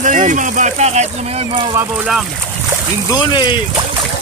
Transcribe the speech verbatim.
Dali mga bata, kahit naman yun, mababaw lang. Yung doon eh,